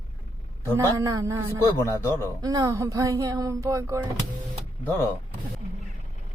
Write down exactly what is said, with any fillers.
ধরবা না না না কিছু কইবো না ধরো না ভাই আমার ভয় করে ধরো